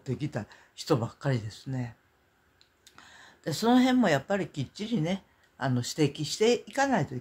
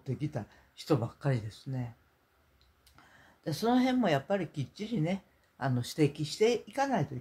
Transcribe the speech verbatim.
できた人ばっかりですね。でその辺もやっぱりきっちりねあの指摘していかないとい